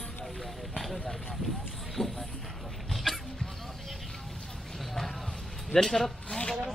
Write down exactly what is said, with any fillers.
Jadi sarap.